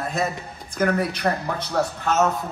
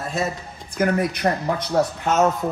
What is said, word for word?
Head, it's going to make Trent much less powerful.